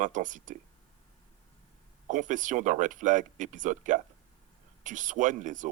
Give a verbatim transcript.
intensité. Confession d'un red flag, épisode quatre. Tu soignes les autres.